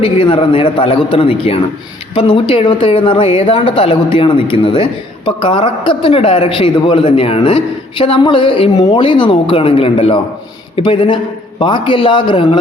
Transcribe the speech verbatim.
Degree എന്ന് പറഞ്ഞാൽ നേരെ തലകുത്തനെ നിൽക്കുകയാണ്. അപ്പം നൂറ്റി എഴുപത്തേഴ് എന്ന് പറഞ്ഞാൽ ഏതാണ്ട് തലകുത്തിയാണ് നിൽക്കുന്നത്. അപ്പോൾ കറക്കത്തിൻ്റെ ഡയറക്ഷൻ ഇതുപോലെ തന്നെയാണ്. പക്ഷെ നമ്മൾ ഈ മോളിൽ നിന്ന് നോക്കുകയാണെങ്കിലുണ്ടല്ലോ, ഇപ്പോൾ ഇതിന് ബാക്കി എല്ലാ ഗ്രഹങ്ങളും